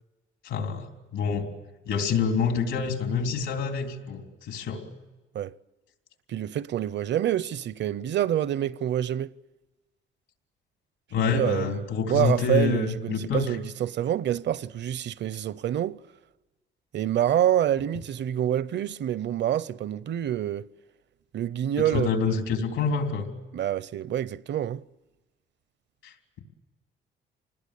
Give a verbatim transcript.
Enfin, bon, il y a aussi le manque de charisme, même si ça va avec, bon, c'est sûr. Ouais. Puis le fait qu'on les voit jamais aussi, c'est quand même bizarre d'avoir des mecs qu'on voit jamais. Je veux Ouais, dire, euh, bah, pour moi, représenter Raphaël, euh, je euh, le connaissais pas son peuple. existence avant. Gaspard, c'est tout juste si je connaissais son prénom. Et Marin, à la limite, c'est celui qu'on voit le plus. Mais bon, Marin, c'est pas non plus euh, le C'est guignol. toujours dans les bonnes euh, occasions qu'on le voit, quoi. Bah, ouais, c'est ouais, exactement, hein.